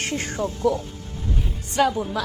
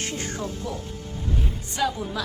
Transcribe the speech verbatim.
বিশেষজ্ঞ। শ্রাবণ মাস